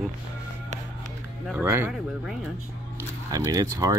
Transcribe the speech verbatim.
Never All right. tried it with ranch. I mean, it's hard.